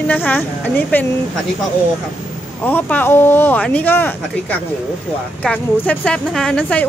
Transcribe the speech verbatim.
นะคะอันนี้เป็นผัดพริกปลาโอครับอ๋อปลาโออันนี้ก็ผัดพริกกากหมูถั่วกากหมูแซ่บๆนะคะอันนั้นไส้